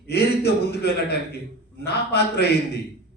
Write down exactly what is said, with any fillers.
ఏ రీతిగా ముందుకు వెళ్ళటానికి నా పాత్ర ఏంది?